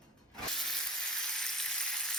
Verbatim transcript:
(no speech)